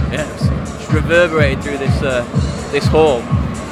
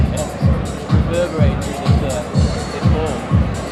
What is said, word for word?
Yeah, it's, it's reverberated through this uh, this hall.